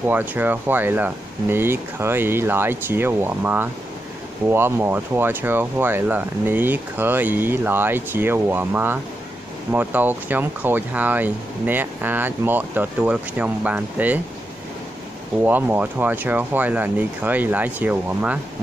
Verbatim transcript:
火车坏了，你可以来接我吗？我摩托车坏了，你可以来接我吗？ម៉ូតូខ្ញុំខូចហើយអ្នកអាចមកទទួលខ្ញុំបានទេ？我摩托车坏了，你可以来接我吗？